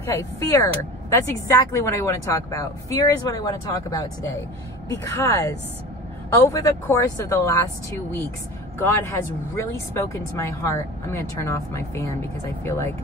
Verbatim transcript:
Okay, fear. That's exactly what I want to talk about. Fear is what I want to talk about today, because over the course of the last two weeks, God has really spoken to my heart. I'm going to turn off my fan because I feel like